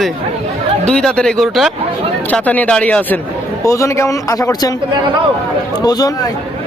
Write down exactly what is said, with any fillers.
দুই দাঁতের এই গরুটা ছাতা নিয়ে দাঁড়িয়ে আছেন। ওজন কেমন আশা করছেন? ওজন